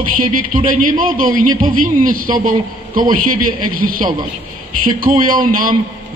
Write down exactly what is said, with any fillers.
siebie, które nie mogą i nie powinny z sobą koło siebie egzystować. Szykują nam